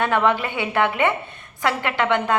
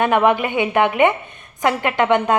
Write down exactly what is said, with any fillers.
ನಾನು ಅವಾಗಲೇ ಹೇಳ್ದಾಗಲೇ ಸಂಕಟ ಬಂದಾಗ